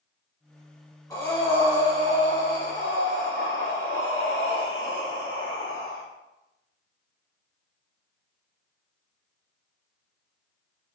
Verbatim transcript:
(no speech)